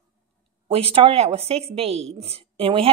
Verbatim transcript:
we started out with six beads, and we had